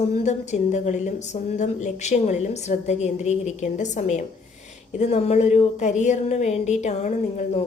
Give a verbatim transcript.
സ്വന്തം ചിന്തകളിലും സ്വന്തം ലക്ഷ്യങ്ങളിലും ശ്രദ്ധ കേന്ദ്രീകരിക്കേണ്ട സമയം. ഇത് നമ്മളൊരു കരിയറിന് വേണ്ടിയിട്ടാണ് നിങ്ങൾ